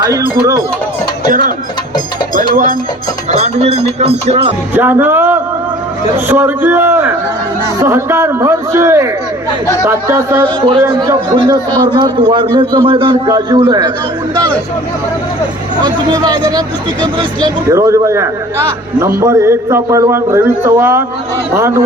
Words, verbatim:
आईल गुरव चरण पैलवान रणवीर निकम शिरा ज्यानं स्वर्गीय सहकार महर्षी तात्यासाहेब कोरे यांच्या पुण्यस्मरणात वारणेचं मैदान गाजवलंय. फिरोज भैया नंबर एक चा पैलवान रवी चव्हाण